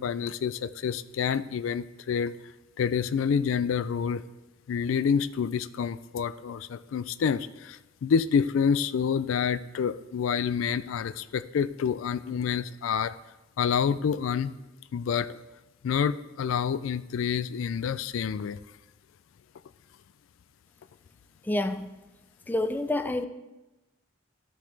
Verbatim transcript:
financial success can even threat traditionally gender role, leading to discomfort or circumstance. This difference shows that uh, while men are expected to earn, women are allowed to earn, but not allow increase in the same way. Yeah. Slowly the idea